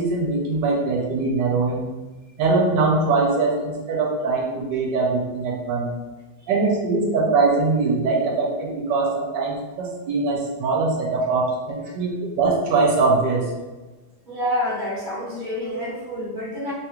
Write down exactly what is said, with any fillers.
decision making by gradually narrowing narrowing down choices instead of trying to build everything at once. And it feels surprisingly like effective because sometimes just seeing a smaller set of options make the best choice obvious. Yeah, that sounds really helpful. But then